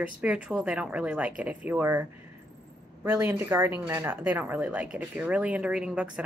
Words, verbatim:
you're spiritual, they don't really like it. If you're really into gardening, they're not, they don't really like it. If you're really into reading books, they